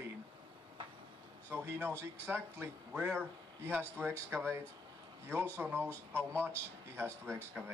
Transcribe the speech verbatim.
So he knows exactly where he has to excavate. He also knows how much he has to excavate.